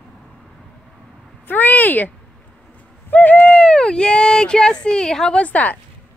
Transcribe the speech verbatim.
three. Woohoo! Yay, Jesse! How was that?